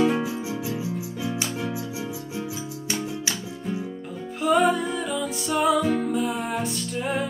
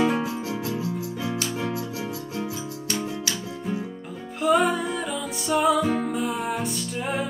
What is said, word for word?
I'll put on some master